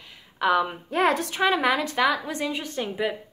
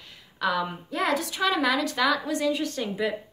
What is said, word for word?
Um, yeah, just trying to manage that was interesting, but